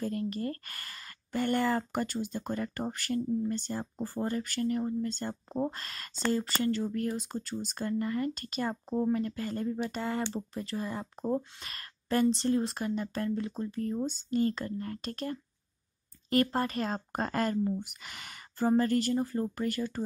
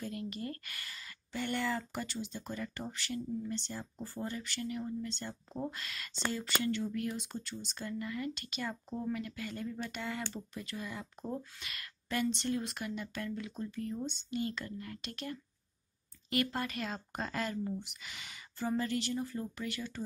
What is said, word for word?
करेंगे। पहले आपका चूज़ द करेक्ट ऑप्शन, इनमें से आपको फोर ऑप्शन है, उनमें से आपको सही ऑप्शन जो भी है उसको चूज़ करना है। ठीक है, आपको मैंने पहले भी बताया है बुक पे जो है आपको पेंसिल यूज़ करना है, पेन बिल्कुल भी यूज़ नहीं करना है। ठीक है, ए पार्ट है आपका air moves from a reason of low pressure to